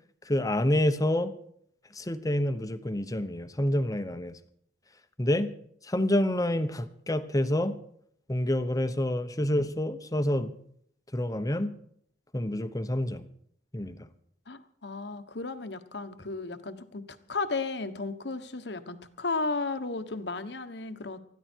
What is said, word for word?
그 안에서 했을 때에는 무조건 이 점이에요. 삼 점 라인 안에서. 근데 삼 점 라인 바깥에서 공격을 해서 슛을 쏘, 쏴서 들어가면 그건 무조건 삼 점입니다. 아, 그러면 약간 그 약간 조금 특화된 덩크슛을 약간 특화로 좀 많이 하는 그런